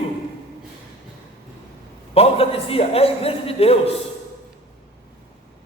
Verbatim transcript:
Paulo já dizia, é a igreja de Deus.